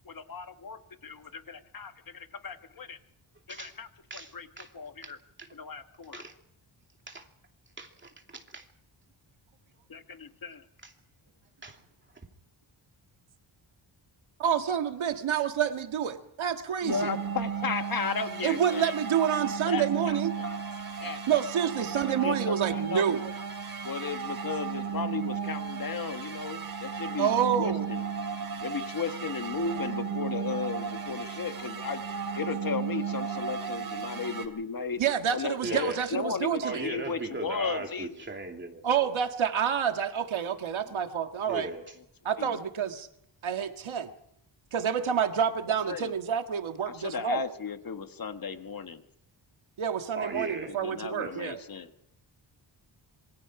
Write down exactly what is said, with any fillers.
with a lot of work to do, where they're going to have it. They're going to come back and win it. They're going to have to play great football here in the last quarter. Second and ten. Oh, son of a bitch, now it's letting me do it. That's crazy. It wouldn't let me do it on Sunday morning. No, seriously, Sunday morning it was like, no. Well, it's because it probably was counting down, you know. That should be oh. twisting. It'll be twisting and moving before the uh, before the shit. Because it'll tell me some selections are not able to be made. Yeah, that's what it was. Yeah. That's what it was doing to me. Yeah, which ones? Oh, that's the odds. I, okay, okay, that's my fault. All right. Yeah. I thought it was because I hit ten. Because every time I drop it down to ten exactly, it would work just right. I should have asked you if it was Sunday morning. Yeah, it was Sunday oh, morning yeah. before I went to work. Yeah.